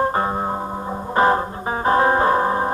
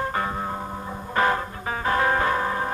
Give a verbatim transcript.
(no speech)